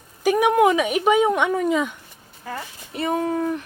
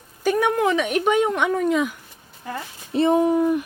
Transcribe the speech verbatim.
Tingnan mo, na iba yung ano niya. Ha? Yung